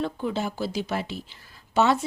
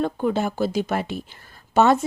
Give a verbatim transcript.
కూడా కొద్దిపాటి పాజిటివ్